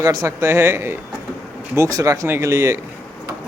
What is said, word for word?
कर सकते हैं बुक्स रखने के लिए।